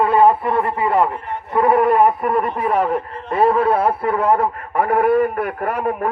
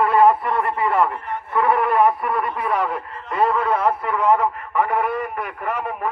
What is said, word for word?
ஆசீர்வதிப்பீராக, சிறுவர்களை ஆசீர்வதிப்பீராக. தேவனுடைய ஆசீர்வாதம் ஆண்டவரே இந்த கிராமம்